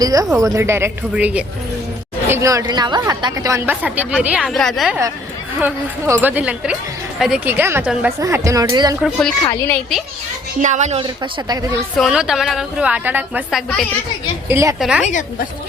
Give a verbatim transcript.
ಈಗ ಹೋಗೋದ್ರಿ ಡೈರೆಕ್ಟ್ ಹುಬ್ಳಿಗೆ. ಈಗ ನೋಡ್ರಿ ನಾವು ಹತ್ತಾಕತ್ತೀವಿ, ಒಂದು ಬಸ್ ಹತ್ತಿದ್ವಿ ರೀ, ಆದ್ರೆ ಅದ ಹೋಗೋದಿಲ್ಲಂತ್ರಿ. ಅದಕ್ಕೀಗ ಮತ್ತೊಂದು ಬಸ್ನ ಹತ್ತಿ ನೋಡ್ರಿ. ಇದನ್ನು ಕೂಡ ಫುಲ್ ಖಾಲಿನ ಐತಿ. ನಾವ ನೋಡ್ರಿ ಫಸ್ಟ್ ಹತ್ತಾಕತ್ತೀವಿ. ಸೋನು ತಮ್ಮನಾಗ ಆಟ ಆಡಕ್ಕೆ ಮಸ್ತ್ ಆಗ್ಬಿಟ್ಟೈತ್ರಿ. ಇಲ್ಲಿ ಹತ್ತನ